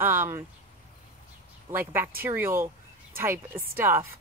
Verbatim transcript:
um, like bacterial type stuff